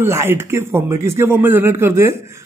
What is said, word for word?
light के form में, किसके फॉर्म में जनरेट करते हैं,